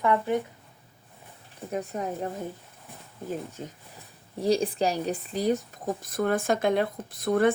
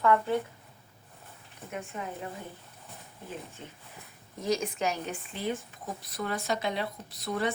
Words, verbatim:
fabric इधर से आएगा भाई, ये लीजिए, ये इसके आएंगे स्लीव्स, खूबसूरत सा कलर, खूबसूरत